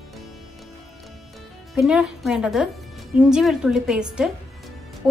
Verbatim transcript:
പിന്നെ വേണ്ടത് ഇഞ്ചി വെളുത്തുള്ളി പേസ്റ്റ്